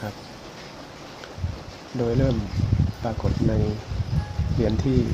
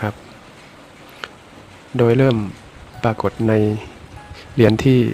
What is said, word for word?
ครับโดยเริ่มปรากฏในเหรียญที่